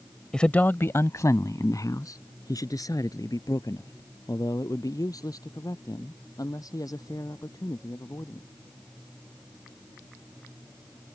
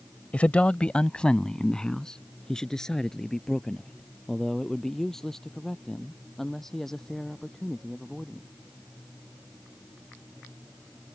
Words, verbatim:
If a dog be uncleanly in the house, he should decidedly be broken up, although it would be useless to correct him unless he has a fair opportunity of avoiding it.